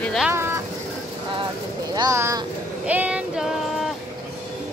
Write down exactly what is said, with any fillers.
that, uh, that, and uh,